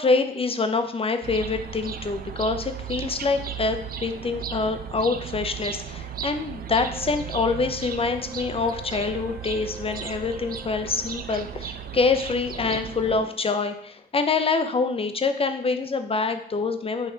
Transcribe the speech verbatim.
Train is one of my favorite thing too because it feels like earth breathing uh, out freshness, and that scent always reminds me of childhood days when everything felt simple, carefree, and full of joy. And I love how nature can bring back those memories